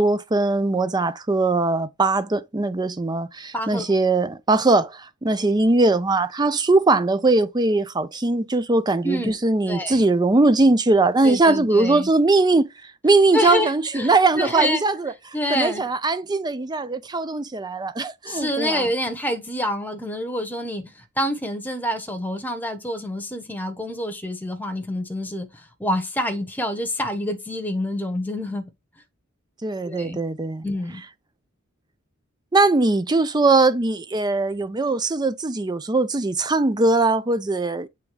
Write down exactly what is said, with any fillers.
多芬、莫扎特、巴顿那个什么那些巴赫那些音乐的话，它舒缓的会会好听，就是说感觉就是你自己融入进去了。嗯、但是一下子比如说这个命运命运交响曲那样的话，一下子本来想要安静的，一下子就跳动起来了。是那个有点太激昂了，可能如果说你当前正在手头上在做什么事情啊，工作学习的话，你可能真的是哇吓一跳，就吓一个机灵那种，真的。对对对对，嗯。那你就说你呃有没有试着自己有时候自己唱歌啦，或者